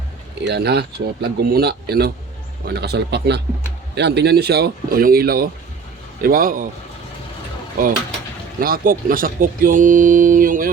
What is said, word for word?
Yan ha. So plug ko muna. Yan o. O nakasalpak na. Yan, tingnan nyo siya o. O yung ilaw o. Diba o. O. Naka-cook. Nasa cook yung yung